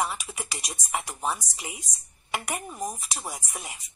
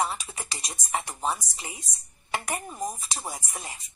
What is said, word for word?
start with the digits at the ones place and then move towards the left.